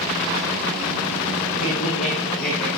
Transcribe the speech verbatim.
It, it, it, it,